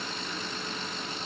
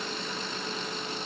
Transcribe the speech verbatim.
(no speech)